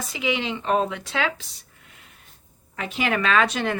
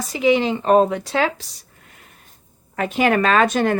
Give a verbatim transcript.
investigating all the tips. I can't imagine in